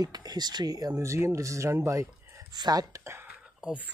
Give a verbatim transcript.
History uh, museum. This is run by FACT of